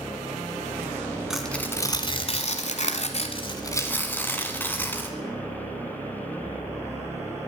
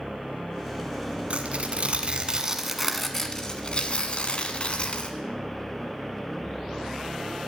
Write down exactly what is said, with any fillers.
(no speech)